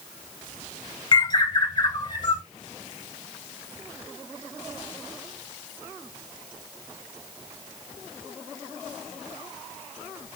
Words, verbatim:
(no speech)